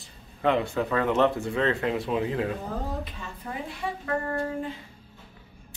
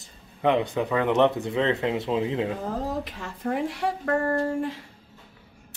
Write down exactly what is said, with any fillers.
Oh, Sapphire on the left is a very famous one, you know. Oh, Katharine Hepburn.